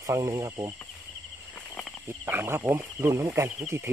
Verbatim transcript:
ฟังหนึ่งครับผมติดตามครับผมรุ่นน้ำกันที่ถือ